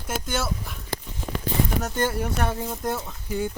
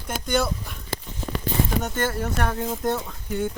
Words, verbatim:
kay Tiyo. Ito na Tiyo, yung saging ko Tiyo.